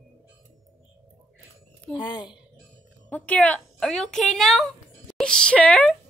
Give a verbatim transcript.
Hey. Akira, are you okay now? You sure?